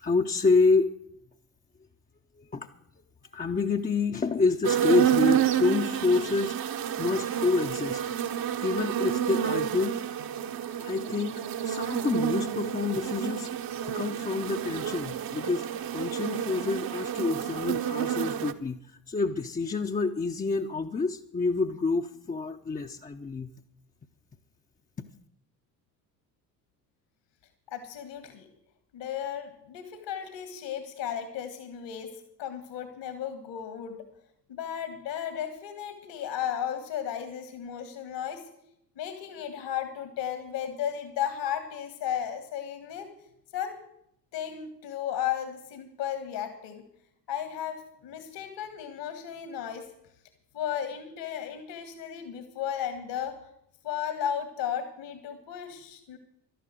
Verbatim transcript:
I would say ambiguity is the stage where two forces must coexist, even if they argue. I think some of the most profound decisions come from the tension because tension forces us to examine ourselves deeply. So, if decisions were easy and obvious, we would grow far less, I believe. Absolutely. Their difficulty shapes characters in ways comfort never go would. But uh, definitely uh, also rises emotional noise, making it hard to tell whether it, the heart is uh, saying something true or simple reacting. I have mistaken emotional noise for inter- intentionally before, and the fallout taught me to push